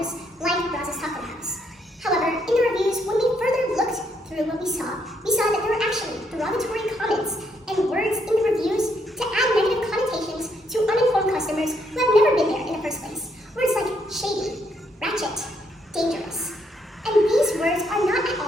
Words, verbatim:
like Brazos Taco House. However, in the reviews, when we further looked through what we saw, we saw that there were actually derogatory comments and words in the reviews to add negative connotations to uninformed customers who have never been there in the first place. Words like shady, ratchet, dangerous. And these words are not at all